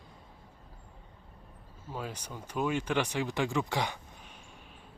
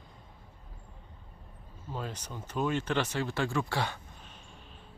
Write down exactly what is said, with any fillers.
Moje są tu i teraz jakby ta grupka